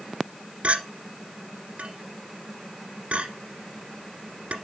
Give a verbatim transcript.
(no speech)